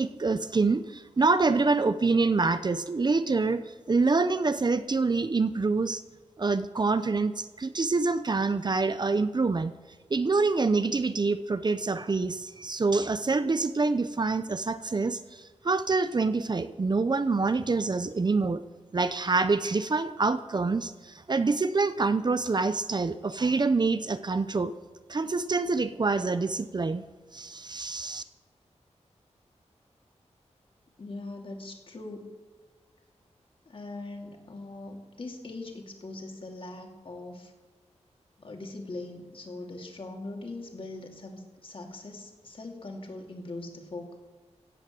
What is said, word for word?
uh, skin, not everyone opinion matters. Later, learning uh, selectively improves uh, confidence. Criticism can guide uh, improvement. Ignoring a negativity protects a peace. So, a self-discipline defines a success. After twenty-five, no one monitors us anymore. Like habits define outcomes, a discipline controls lifestyle. A freedom needs a control. Consistency requires a discipline. Yeah, that's true. And uh, this age exposes the lack of uh, discipline. So the strong routines build some success, self control improves the folk.